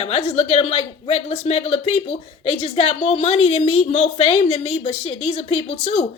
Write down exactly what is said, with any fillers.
I just look at them like regular smegular people. They just got more money than me, more fame than me, but shit, these are people too.